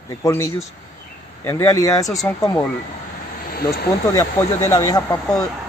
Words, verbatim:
de colmillos. En realidad esos son como los puntos de apoyo de la abeja para poder,